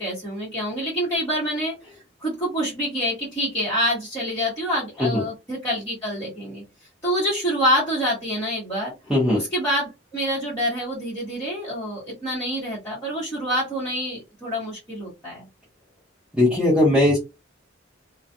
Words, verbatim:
कैसे होंगे, क्या होंगे? लेकिन कई बार मैंने खुद को पुश भी किया है कि ठीक है, आज चली जाती हूँ, आग हुँ, हुँ। अ, फिर कल की कल देखेंगे। तो वो जो शुरुआत हो जाती है ना एक बार, हुँ, हुँ। उसके बाद मेरा जो डर है वो धीरे-धीरे अ, इतना नहीं रहता, पर वो शुरुआत होना ही थोड़ा मुश्किल होता है। देखिए, अगर मैं इस